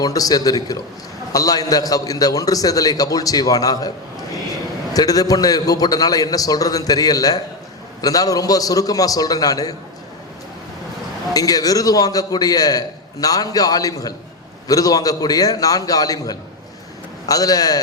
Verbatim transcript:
ஒன்று சேர்ந்திருக்கிறோம். அல்லாஹ் இந்த இந்த ஒன்று சேர்தலை கபூல் செய்வானாக. திடுதிப்புன்னு கூப்பிட்டனால என்ன சொல்கிறதுன்னு தெரியல, இருந்தாலும் ரொம்ப சுருக்கமாக சொல்கிறேன். நான் இங்கே விருது வாங்கக்கூடிய நான்கு ஆலிம்கள் விருது வாங்கக்கூடிய நான்கு ஆலிம்கள் அதில்